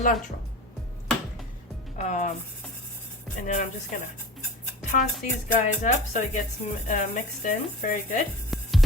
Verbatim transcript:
cilantro. Um, and then I'm just gonna toss these guys up so it gets uh, mixed in very good.